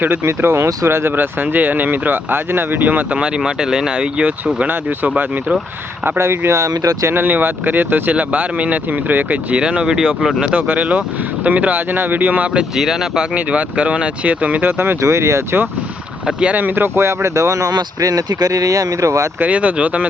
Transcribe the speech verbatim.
ખેડૂત મિત્રો, હું છું રાજપરા સંજય અને મિત્રો આજના વિડીયોમાં તમારી માટે લઈને આવી ગયો છું ઘણા દિવસો બાદ. મિત્રો આપણા વિડીયો મિત્રો ચેનલની વાત કરીએ તો છેલ્લા બાર મહિનાથી મિત્રો એક જીરાનો વિડીયો અપલોડ નહોતો કરેલો. તો મિત્રો આજના વિડીયોમાં આપણે જીરાના પાકની જ વાત કરવાના છીએ. તો મિત્રો તમે જોઈ રહ્યા છો અત્યારે મિત્રો કોઈ આપણે દવાનો આમાં સ્પ્રે નથી કરી રહ્યા. મિત્રો વાત કરીએ તો જો તમે